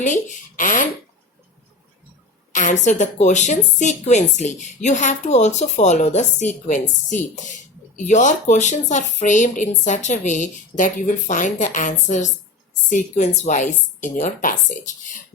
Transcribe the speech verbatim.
and answer the question sequentially. You have to also follow the sequence. See, your questions are framed in such a way that you will find the answers sequence wise in your passage.